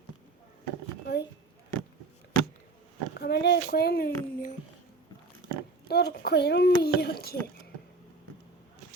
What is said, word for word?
Ay. Kameraya koyamıyorum ya. Doğru koyulmuyor ki.